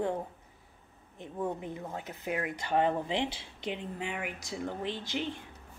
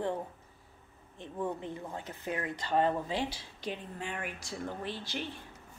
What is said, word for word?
Well, it will be like a fairy tale event, getting married to Luigi.